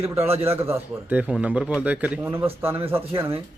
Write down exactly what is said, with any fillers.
ਬਟਾਲਾ ਜ਼ਿਲ੍ਹਾ ਗੁਰਦਾਸਪੁਰ। ਤੇ phone number ਬੋਲ ਦਿਓ ਇੱਕ ਵਾਰੀ। ਫੋਨ ਨੰਬਰ ਸਤਾਨਵੇਂ ਸੱਤ ਛਿਆਨਵੇਂ